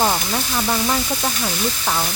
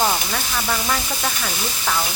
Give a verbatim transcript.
ปอกนะคะบางบ้านก็จะหั่นลูกเต๋า